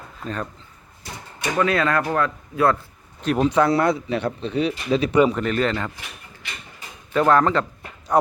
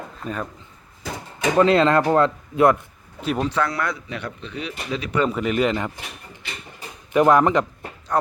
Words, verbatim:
นี่ครับแต่พวกนี้นะครับเพราะว่ายอดที่ผมสั่งมาเนี่ยครับก็คือเดี๋ยวที่เพิ่มขึ้นเรื่อยๆนะครับแต่ว่ามันกับ